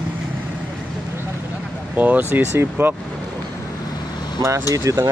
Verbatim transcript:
Posisi box masih di tengah.